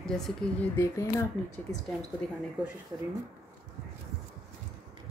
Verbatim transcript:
जैसे कि ये देख रहे हैं ना आप, नीचे की स्टैम्प्स को दिखाने की कोशिश कर रही हूँ।